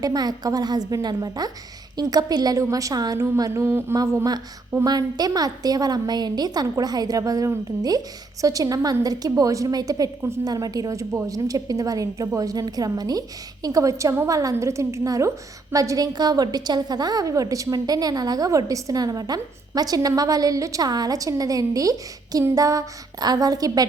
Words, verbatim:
అంటే మా అక్క వాళ్ళ హస్బెండ్ అనమాట. ఇంకా పిల్లలు మా షాను, మను, మా ఉమా. ఉమా అంటే మా అత్తయ్య వాళ్ళ అమ్మాయి అండి, తను కూడా హైదరాబాద్లో ఉంటుంది. సో చిన్నమ్మ అందరికీ భోజనం అయితే పెట్టుకుంటుంది అనమాట. ఈరోజు భోజనం చెప్పింది వాళ్ళ ఇంట్లో భోజనానికి రమ్మని. ఇంకా వచ్చాము, వాళ్ళందరూ తింటున్నారు. మధ్యలో ఇంకా వడ్డించాలి కదా, అవి వడ్డించమంటే నేను అలాగా వడ్డిస్తున్నాను అనమాట. మా చిన్నమ్మ వాళ్ళ ఇల్లు చాలా చిన్నదండి. కింద వాళ్ళకి బెడ్